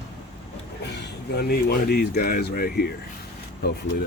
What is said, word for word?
You're gonna need one of these guys right here. Hopefully that